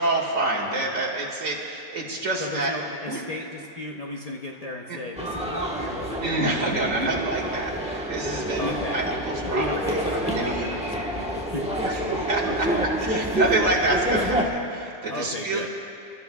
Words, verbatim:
all fine. That that it's it it's So just there's that no estate dispute. Nobody's gonna get there and say this. No, no, no, nothing like that. This has been my Okay. people's property for many years. Nothing like that's gonna happen. The Okay, good. dispute